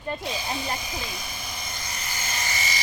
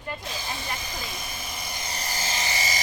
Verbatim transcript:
That's it, I'm left putting.